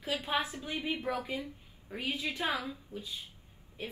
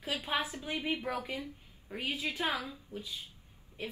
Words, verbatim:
could possibly be broken, or use your tongue, which if